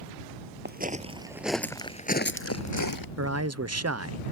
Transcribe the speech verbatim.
Her eyes were shy.